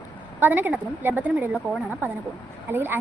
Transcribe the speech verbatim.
പതനക്കിണ്ണത്തിനും ലംബത്തിനും ഇടയിലുള്ള കോണാണ് പതനകോൺ അല്ലെങ്കിൽ